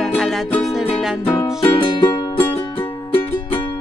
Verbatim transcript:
a las doce de la noche.